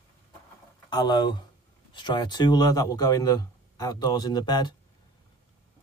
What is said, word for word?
aloe striatula that will go in the outdoors in the bed.